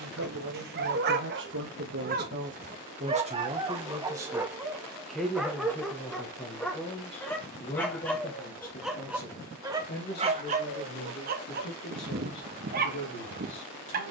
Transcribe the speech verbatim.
Now perhaps Doctor Bones Health wants to offer you a slip. Katie had been picking up on funny clothes, roamed about the house discussing, and Missus Woodward and Mindy were taking sips of their meals.